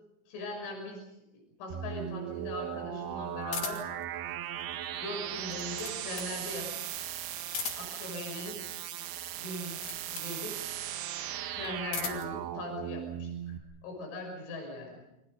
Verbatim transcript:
trenden biz Paskalya tatilinde arkadaşımla beraber dört gün boyunca trenlerde yattık. Akşam eğlenip gündüz gelip trenlerde tatil yapmıştık. O kadar güzel yani.